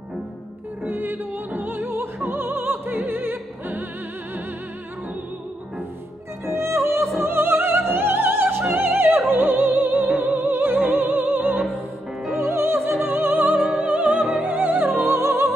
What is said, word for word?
(no speech)